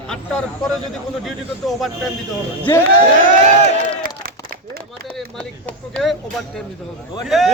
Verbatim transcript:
আটটার পরে যদি কোনো ডিউটি করতে ওভার টাইম দিতে হবে, আমাদের এই মালিক পক্ষকে ওভার টাইম দিতে হবে।